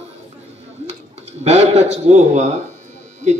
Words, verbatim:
bad touch वो हुआ कि